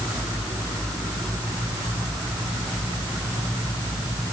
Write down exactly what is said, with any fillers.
(no speech)